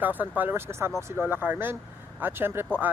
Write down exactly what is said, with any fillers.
thousand followers kasama ko si Lola Carmen. At syempre po, uh,